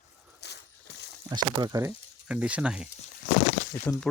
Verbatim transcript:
अशा प्रकारे कंडिशन आहे. इथून पुढे